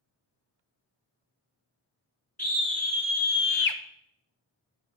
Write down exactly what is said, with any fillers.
(no speech)